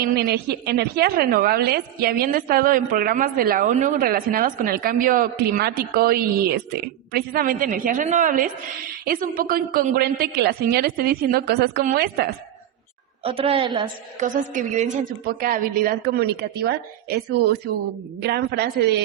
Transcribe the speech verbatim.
en energías renovables y habiendo estado en programas de la ONU relacionados con el cambio climático y este precisamente energías renovables, es un poco incongruente que la señora esté diciendo cosas como estas. Otra de las cosas que evidencian su poca habilidad comunicativa es su, su gran frase de